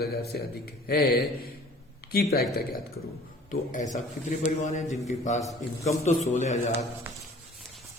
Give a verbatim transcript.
हजार से अधिक है की प्रायिकता ज्ञात करो। तो ऐसा कितने परिवार हैं जिनके पास इनकम तो सोलह हजार